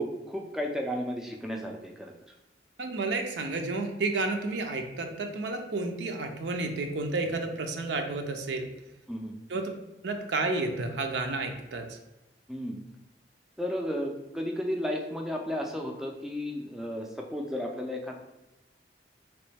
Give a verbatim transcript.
खूप काही त्या गाण्यामध्ये शिकण्यासारखं आहे खरं तर. मग मला एक सांगा, जेव्हा हे गाणं तुम्ही ऐकतात, तर तुम्हाला कोणती आठवण येते? कोणता एखादा प्रसंग आठवत असेल हं, हं. किंवा तुम्हाला मनात काय येतं हा गाणं ऐकताच? हं. तर अ, कधी-कधी लाईफमध्ये आपल्या असं होतं, की अ, सपोज जर आपल्याला एखाद